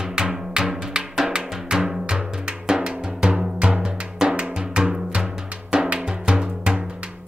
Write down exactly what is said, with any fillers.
(no speech)